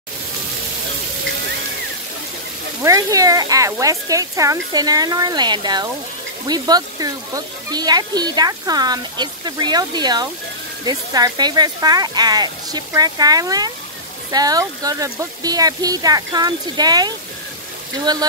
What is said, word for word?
We're here at Westgate Town Center in Orlando. We booked through book V I P dot com. It's the real deal. This is our favorite spot at Shipwreck Island. So go to book V I P dot com today. Do a little